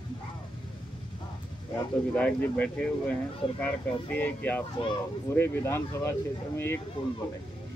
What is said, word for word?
यहाँ तो विधायक जी बैठे हुए हैं। सरकार कहती है कि आप पूरे विधानसभा क्षेत्र में एक पुल बने।